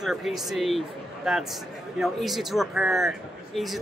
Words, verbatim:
P C that's, you know, easy to repair, easy